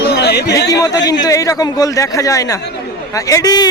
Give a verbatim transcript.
রীতিমতো কিন্তু এইরকম গোল দেখা যায় না। এডি